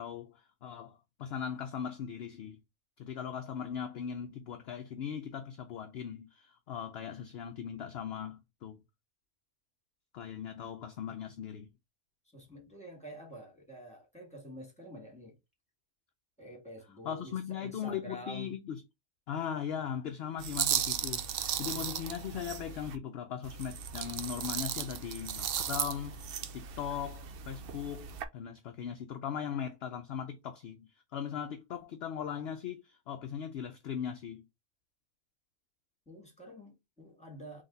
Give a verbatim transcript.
atau, eee, pesanan customer sendiri sih. Jadi kalau customer-nya pengen dibuat kayak gini, kita bisa buatin, eee, kayak sesuai yang diminta sama tuh kliennya atau customer-nya sendiri. Sosmed tuh yang kayak apa? Kayak kan customer sekarang banyak nih, kayak Facebook, Uh, Insta sosmednya itu Instagram. meliputi itu s ah, ya hampir sama sih Mas, kayak gitu. Jadi posisinya sih saya pegang di beberapa sosmed yang normalnya sih ada di Instagram, TikTok, Facebook, dan lain sebagainya sih, terutama yang Meta tam sama TikTok sih. Kalau misalnya TikTok kita ngolahnya sih, eee, biasanya di live stream-nya sih. Oh sekarang, oh ada